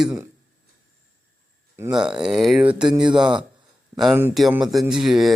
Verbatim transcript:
എഴുപത്തഞ്ച് നാനൂറ്റി അമ്പത്തഞ്ച് രൂപ